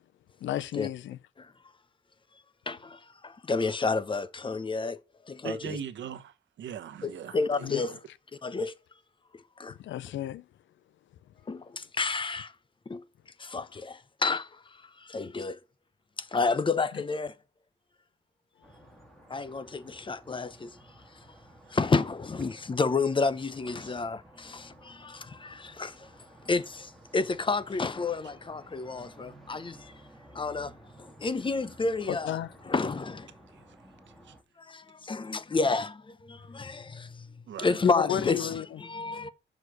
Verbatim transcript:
Nice and yeah. easy. Got me a shot of uh, cognac. Hey, there you go. Yeah, yeah. Think on this. Think on this. That's it. Fuck yeah. That's how you do it. All right, I'm going to go back in there. I ain't going to take the shot glass because the room that I'm using is, uh, it's it's a concrete floor and like concrete walls, bro. I just, I don't know. In here, it's very, uh, yeah. Right. It's my, it's,